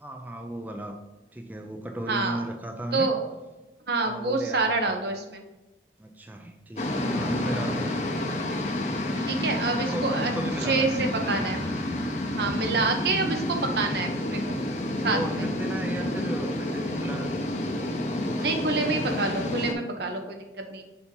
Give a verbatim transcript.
हाँ, हाँ, वो वाला ठीक है, वो कटोरी में हाँ रखा था तो, मैंने। हाँ हाँ, वो वो ले आया। सारा डाल दो इसमें। अच्छा, ठीक है, हाँ, इसमें डाल दिया। ठीक है, अब इसको इसको इसको भी अच्छे मिलाना है? से पकाना है। हाँ, मिला के अब इसको पकाना है पूरे को वो साथ में। ढक देना है या फिर फिर से इसको मिलाना है? नहीं, खुले में ही पका लो, खुले में पका लो, कोई दिक्कत नहीं।